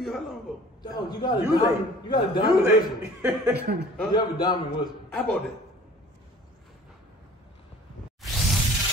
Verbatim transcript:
How long ago? Dog, you got a diamond. You got a diamond whistle. You have a diamond whistle. How about that?